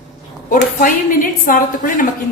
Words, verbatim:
ஒரு five minutes ஆறதுக்குள்ள நமக்கு